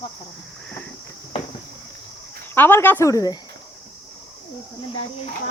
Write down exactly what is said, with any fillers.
আবার গাছে উঠবে।